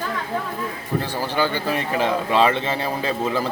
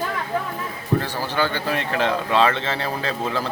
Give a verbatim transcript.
కొన్ని సంవత్సరాల క్రితం ఇక్కడ రాళ్ళు గానే ఉండే బూర్లమ్మ